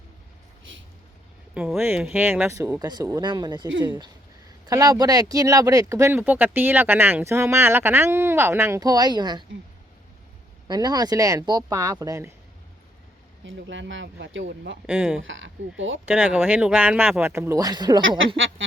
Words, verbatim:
โอ้ยแห้งแล้วสูกระสูน้ำมันน่ะซื่อๆเขาเล่าบ่ได้กินเล่าบ่ได้ก็เป็นปกติแล้วก็นั่งช่วงมาแล้วก็นั่งเว้านั่งพอยอยู่ฮะมันแล้วฮอดสิแล่นโป๊ะป้าผู้ใดนี่เห็นลูกหลานมาว่าโจรบ่ขากูโป๊ะจังได๋ก็ว่าเห็นลูกหลานมาเพราะว่าตำรวจร้อน